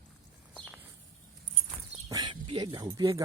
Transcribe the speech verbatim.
Biegał, biegał.